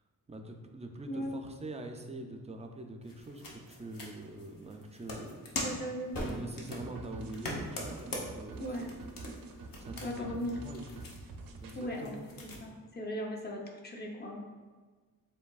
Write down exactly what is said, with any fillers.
bah, de ne plus te mmh. forcer à essayer de te rappeler de quelque chose que tu, euh, bah, que tu mmh. nécessairement t'as oublié. Euh, ouais. Ça te fait revenir. Ouais, c'est ça. C'est vrai, mais ça va te torturer, quoi.